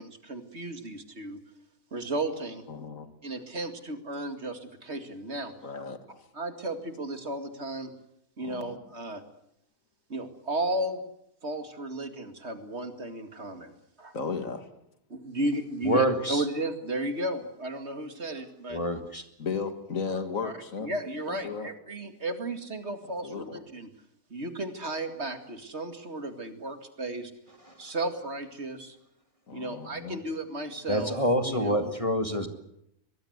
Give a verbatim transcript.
confuse these two, resulting in attempts to earn justification. Now, I tell people this all the time, you know, uh, you know, all false religions have one thing in common. Oh, yeah. Do you, do you works. know what it is? There you go. I don't know who said it, but works. Bill, yeah, it works. Huh? Yeah, you're right. Every every single false religion, you can tie it back to some sort of a works-based, self-righteous, you know, I can do it myself. That's also you know. what throws us